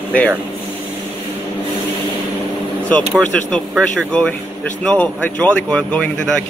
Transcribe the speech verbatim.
there. So of course there's no pressure going, there's no hydraulic oil going into that